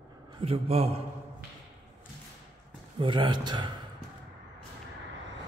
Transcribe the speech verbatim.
Rubao vrata.